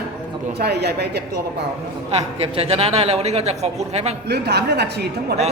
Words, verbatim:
ใช่ใหญ่ไปเจ็บตัวเปล่าๆอ่ะเก็บชัยชนะได้แล้ววันนี้ก็จะขอบคุณใครบ้างลืมถามเรื่องอัดฉีดทั้งหมด